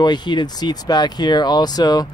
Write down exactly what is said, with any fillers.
Heated seats back here also.